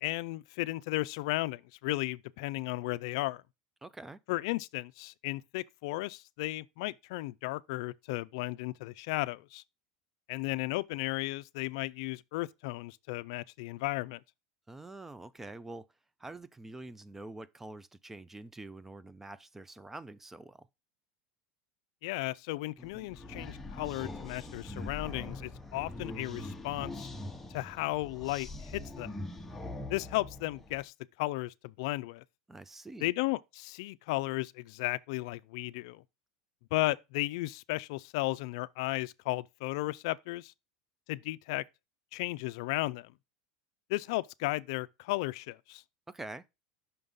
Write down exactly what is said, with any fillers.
and fit into their surroundings, really depending on where they are. Okay. For instance, in thick forests, they might turn darker to blend into the shadows. And then in open areas, they might use earth tones to match the environment. Oh, okay. Well, how do the chameleons know what colors to change into in order to match their surroundings so well? Yeah, so when chameleons change color to match their surroundings, it's often a response to how light hits them. This helps them guess the colors to blend with. I They see. don't see colors exactly like we do, but they use special cells in their eyes called photoreceptors to detect changes around them. This helps guide their color shifts. Okay.